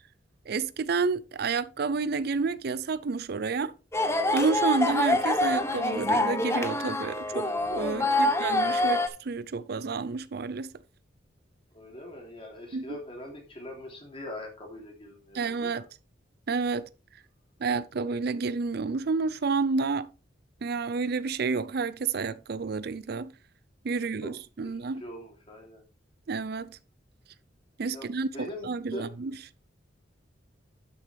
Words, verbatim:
Eskiden ayakkabıyla girmek yasakmış oraya. Ama şu anda herkes ayakkabılarıyla giriyor tabii. Çok e, kirlenmiş ve suyu çok azalmış maalesef. Öyle mi? Yani eskiden herhalde kirlenmesin diye ayakkabıyla girilmiyordu, değil mi? Evet. Evet. Ayakkabıyla girilmiyormuş ama şu anda yani öyle bir şey yok. Herkes ayakkabılarıyla yürüyor Çok üstünde. üzücü olmuş aynen. Evet. Ya Eskiden çok daha benim de güzelmiş.